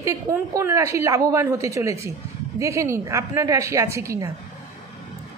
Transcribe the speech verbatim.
এতে কোন কোন রাশি লাভবান হতে চলেছে দেখে নিন আপনার রাশি আছে কি না।